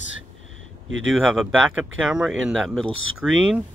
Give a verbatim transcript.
You do have a backup camera in that middle screen.